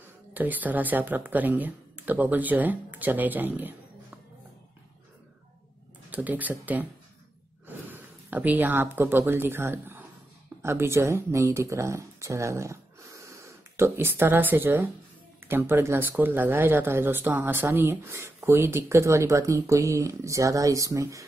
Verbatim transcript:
तो इस तरह से आप रब करेंगे तो बबल्स जो है चले जाएंगे। तो देख सकते हैं अभी यहाँ आपको बबल दिखा, अभी जो है नहीं दिख रहा है, चला गया। तो इस तरह से जो है टेम्पर ग्लास को लगाया जाता है दोस्तों। आसानी है, कोई दिक्कत वाली बात नहीं, कोई ज्यादा इसमें